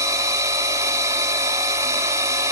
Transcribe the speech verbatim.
(no speech)